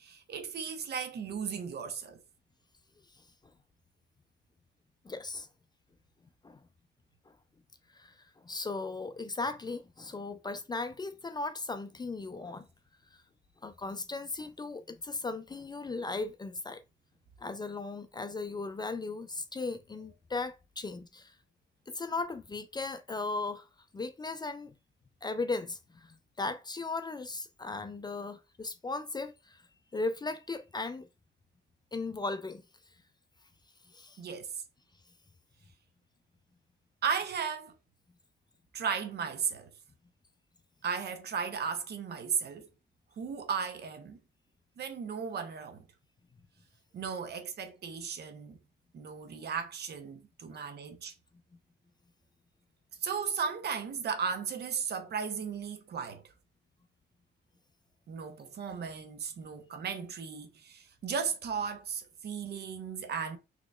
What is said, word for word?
It feels like losing yourself. Yes. So, exactly. So, personality is not something you own. A constancy too, it's a something you live inside. As long as a, your value stay intact, change. It's a not a weak, uh, weakness and evidence. That's yours and uh, responsive, reflective, and involving. Yes, I have tried myself. I have tried asking myself who I am when no one around. No expectation, no reaction to manage. So sometimes the answer is surprisingly quiet. No performance, no commentary, just thoughts, feelings, and